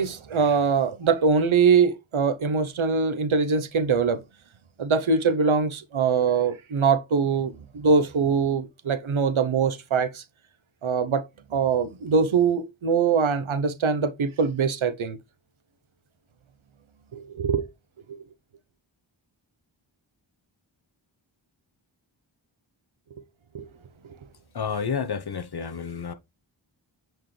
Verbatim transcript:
is uh, that only uh, emotional intelligence can develop. The future belongs uh, not to those who like know the most facts, uh, but uh, those who know and understand the people best, I think. Uh, yeah, definitely. I mean, uh,